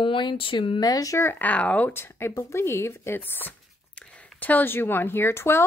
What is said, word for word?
going to measure out, I believe it's, tells you on here, twelve